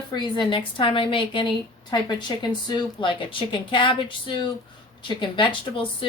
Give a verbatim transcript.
freezer. Next time I make any type of chicken soup, like a chicken cabbage soup, chicken vegetable soup,